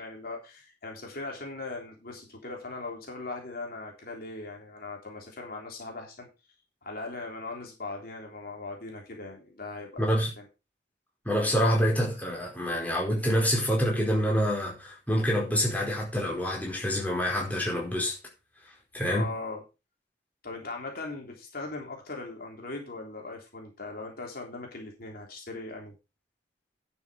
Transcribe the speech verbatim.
يعني اللي هو يعني مسافرين عشان نتبسط وكده، فانا لو بسافر لوحدي ده انا كده ليه يعني؟ انا طب ما اسافر مع ناس صحابي احسن، على الاقل لما نونس بعضينا نبقى مع بعضينا كده يعني، ده هيبقى ما انا احسن بس- يعني. ما انا بصراحه بقيت أت- يعني عودت نفسي في فتره كده ان انا ممكن اتبسط عادي حتى لو لوحدي، مش لازم يبقى معايا حد عشان اتبسط. فاهم؟ اه. طب انت عامة بتستخدم اكتر الاندرويد ولا الايفون؟ انت لو انت مثلا قدامك الاتنين هتشتري يعني؟